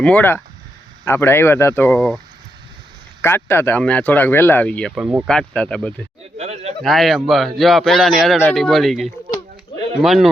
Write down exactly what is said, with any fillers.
મોડા આપણે આવ્યા હતા તો કાટતા હતા અમે થોડાક વહેલા આવી ગયા પણ હું કાટતા હતા બધે હા એમ બસ જો પેડાની અરડાટી બોલી ગઈ મનનું